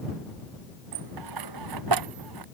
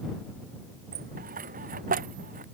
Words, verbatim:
(no speech)